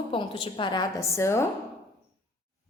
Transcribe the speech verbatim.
O ponto de parada são